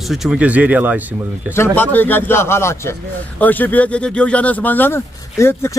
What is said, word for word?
सु वह जेर इलाज वनस डिवीजन मज